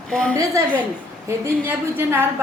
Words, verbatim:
বন্ধে যাবেন সেদিন নিয়ে বুঝছেন আর